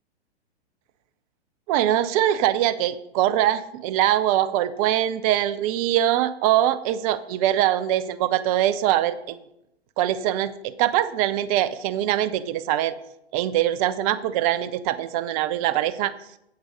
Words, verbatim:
Bueno, yo dejaría que corra el agua bajo el puente, el río, o eso, y ver a dónde desemboca todo eso, a ver eh, cuáles son. las- eh, Capaz realmente, genuinamente quiere saber e interiorizarse más porque realmente está pensando en abrir la pareja.